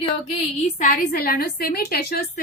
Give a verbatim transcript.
okay ಈ ಸ್ಯಾರೀಸ್ ಎಲ್ಲಾನು semi ಟೆಶೋಸ್